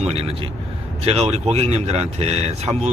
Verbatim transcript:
거리는지 제가 우리 고객님들한테 삼 분